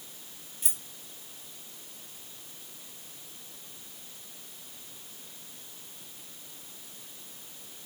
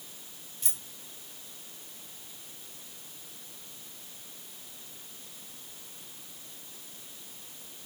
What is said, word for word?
(no speech)